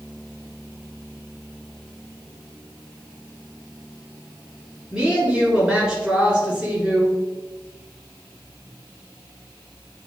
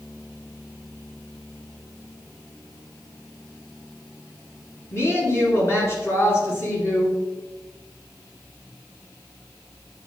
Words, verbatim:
Me and you will match straws to see who